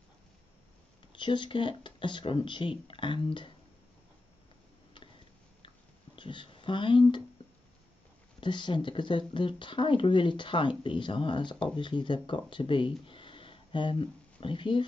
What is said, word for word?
just get a scrunchie and just find the centre, because they're, they're tied really tight, these are, as obviously they've got to be. Um, but if you